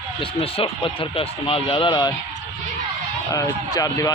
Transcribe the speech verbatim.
जिसमें सुर्ख पत्थर का इस्तेमाल ज़्यादा रहा है। चार दीवार